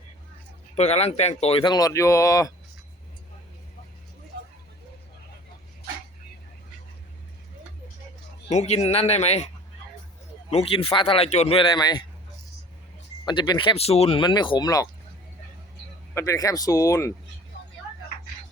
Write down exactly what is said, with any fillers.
เพื่อกำลังแต่งตัวทั้งรถอยู่หนูกินนั่นได้ไหมหนูกินฟ้าทลายโจรด้วยได้ไหมมันจะเป็นแคปซูลมันไม่ขมหรอกมันเป็นแคปซูล